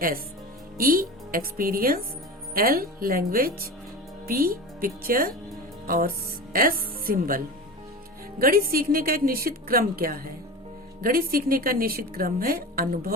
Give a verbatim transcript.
S. E. Experience. L. Language. P. Picture और S. Symbol. गणित सीखने का एक निश्चित क्रम क्या है? गणित सीखने का निश्चित क्रम है अनुभव,